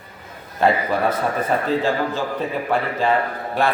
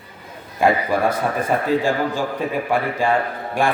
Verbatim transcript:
কাজ করার সাথে সাথে যখন জগ থেকে পানিটা গ্লাস